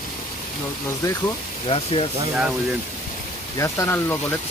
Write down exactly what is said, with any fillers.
los, los dejo. Gracias. Ya, muy bien. Ya están los boletos.